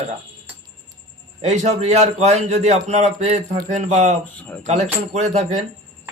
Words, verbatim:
এইসব রিয়ার কয়েন যদি আপনারা পেয়ে থাকেন বা কালেকশন করে থাকেন